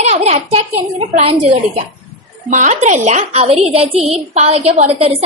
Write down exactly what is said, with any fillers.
അവർ attack ചെയ്യാൻ plan ചെയ്തോടിക്കാം. മാത്രല്ല അവര് വിചാരിച്ച് ഈ പാവയ്ക്ക പോലത്തെ ഒരു